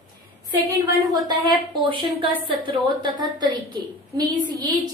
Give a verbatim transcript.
second one होता है पोषण का स्रोत तथा तरीके, मीन्स ये